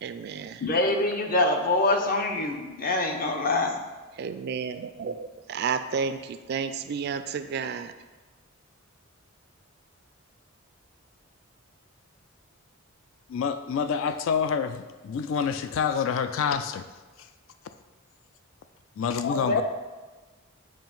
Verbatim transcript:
Amen. Baby, you got a voice on you. That ain't no lie. Amen. I thank you. Thanks be unto God. Mother, I told her we're going to Chicago to her concert. Mother, we're going to go.